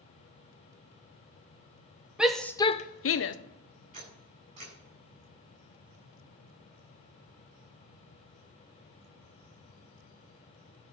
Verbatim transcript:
Mister Penis.